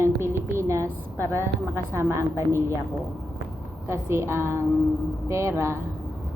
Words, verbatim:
ng Pilipinas para makasama ang pamilya ko. Kasi ang pera